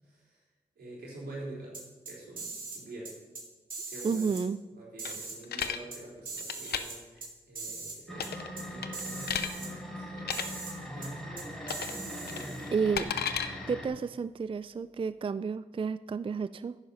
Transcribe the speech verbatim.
eh, que es un buen indicador, que es un bien, que es bueno, Ujú. más bien, es un indicador que la persona tiene, eh, ¿Y qué te hace sentir eso? ¿Qué cambio? ¿Qué cambio has hecho?